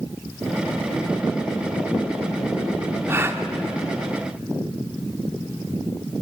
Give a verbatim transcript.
(no speech)